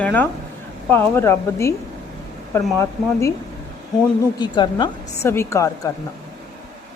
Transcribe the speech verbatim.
ਕਹਿਣਾ ਭਾਵ ਰੱਬ ਦੀ ਪਰਮਾਤਮਾ ਦੀ ਹੋਂਦ ਨੂੰ ਕੀ ਕਰਨਾ, ਸਵੀਕਾਰ ਕਰਨਾ।